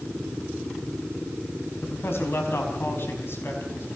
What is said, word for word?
The professor left off polishing his spectacles.